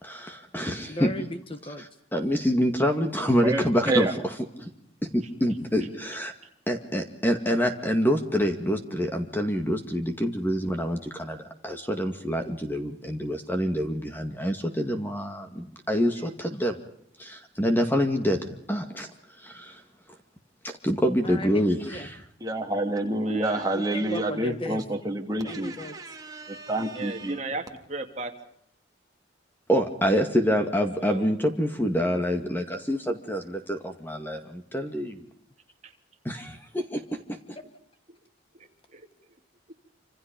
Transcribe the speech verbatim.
Glory be to God. That means he's been traveling to America back and forth. and, and and I, and those three, those three, I'm telling you, those three, they came to visit me when I went to Canada. I saw them fly into the room, and they were standing in the room behind me. I insulted them. Uh, I insulted them, and then they're finally dead. Ah, to God be the glory. Yeah, hallelujah, hallelujah. This is cause for celebration. Thank you. You know, you have to throw a party. Oh, I yesterday I've, I've I've been chopping food. Uh, like like as if something has left it off my life. I'm telling you.